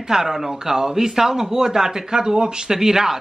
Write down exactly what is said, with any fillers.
komentarano kao, vi stalno hodate kad uopšte vi radite.